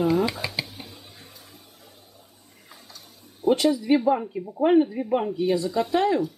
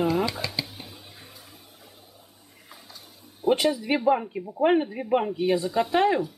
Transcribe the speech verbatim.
Так. Вот сейчас две банки, буквально две банки я закатаю.